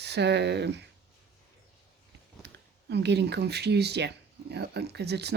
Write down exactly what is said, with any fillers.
So I'm getting confused, yeah, because it's